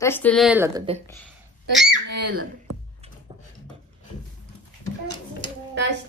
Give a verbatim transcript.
Taştileyle dedi. Taştileyle. Taş.